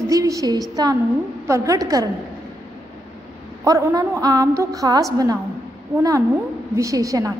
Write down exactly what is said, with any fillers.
ਦੀ ਵਿਸ਼ੇਸ਼ਤਾ ਨੂੰ ਪ੍ਰਗਟ ਕਰਨ ਔਰ ਉਹਨਾਂ ਨੂੰ ਆਮ ਤੋਂ ਖਾਸ ਬਣਾਉਣ ਉਹਨਾਂ ਨੂੰ ਵਿਸ਼ੇਸ਼ਣ ਆਖਦੇ।